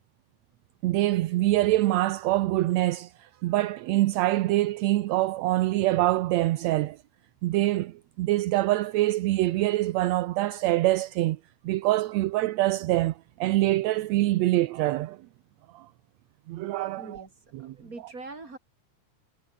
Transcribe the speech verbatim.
They wear a mask of goodness, but inside they think of only about themselves. They this double faced behavior is one of the saddest thing because people trust them and later feel belittled. Yes, betrayal